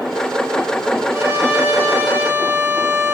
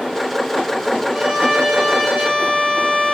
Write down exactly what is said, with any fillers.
(no speech)